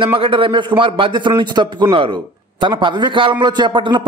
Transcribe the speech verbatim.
నిమ్మగడ్డ రమేష్ కుమార్ బాధ్యతల నుంచి తప్పుకున్నారు. తన పదవీ కాలంలో చేపట్టిన